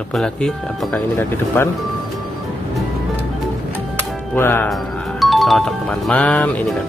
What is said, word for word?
Coba lagi, apakah ini kaki depan? Wah, cocok teman-teman. Ini kaki